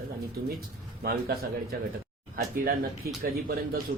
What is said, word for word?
आणि तुम्हीच महाविकास आघाडीच्या घटक हा तिढा नक्की कधीपर्यंत